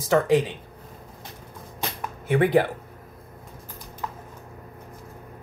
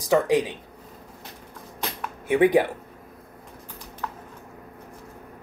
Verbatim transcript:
start aiding. Here we go.